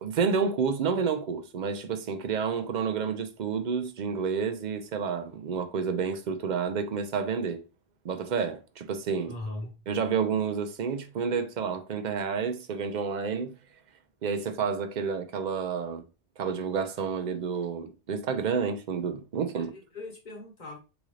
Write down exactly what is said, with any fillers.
Vender um curso, não vender um curso, mas tipo assim, criar um cronograma de estudos de inglês e, sei lá, uma coisa bem estruturada e começar a vender. Bota fé? Tipo assim, Aham. eu já vi alguns assim, tipo, vender, sei lá, trinta reais, você vende online, e aí você faz aquele, aquela, aquela divulgação ali do, do Instagram, enfim, do, enfim. Eu, eu ia te perguntar.